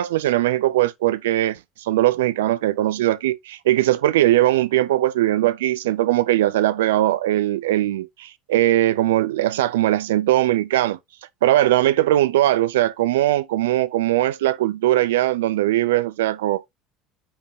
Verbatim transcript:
mencioné México pues porque son de los mexicanos que he conocido aquí y quizás porque yo llevo un tiempo pues viviendo aquí, siento como que ya se le ha pegado el, el eh, como, o sea, como el acento dominicano. Pero a ver, también te pregunto algo, o sea, ¿cómo, cómo, cómo es la cultura allá donde vives? O sea, como,